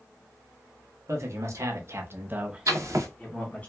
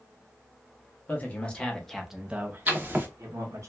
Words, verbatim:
Both of you must have it, Captain, though it won't much